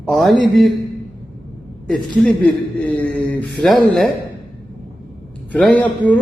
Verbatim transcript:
ani bir etkili bir e, frenle fren yapıyorum.